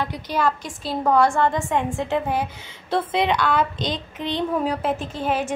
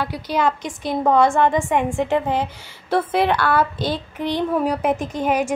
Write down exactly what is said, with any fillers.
क्योंकि आपकी स्किन बहुत ज़्यादा सेंसिटिव है, तो फिर आप एक क्रीम होम्योपैथी की है